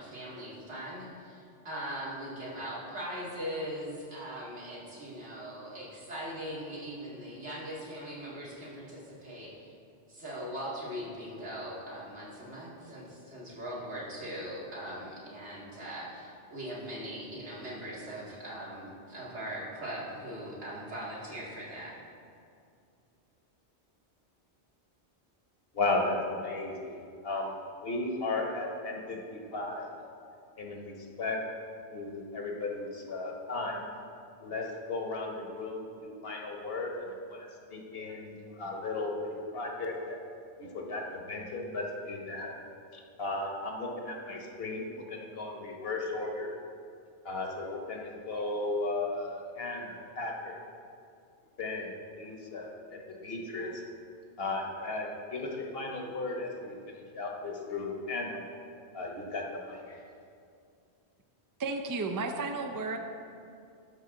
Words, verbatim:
family fun. Um, we give out prizes. Um, it's, you know, exciting. Even the youngest family members can participate. So Walter Reed Bingo uh, once a month since since World War Two, um, and uh, we have many, you know, members of um, of our club who um, volunteer for that. Wow, that's amazing. Um, we are at ten fifty-five. In respect to everybody's uh, time, let's go around the room with final words. And if you want to sneak in a little project that we forgot to mention, let's do that. Uh, I'm looking at my screen. We're going to go in reverse order. Uh, so we're going to go uh, Anne, Patrick, Ben, Lisa, and Demetrius. Uh, uh, give us your final word as we finish out this group. And uh, you've got the mic. Thank you. My final word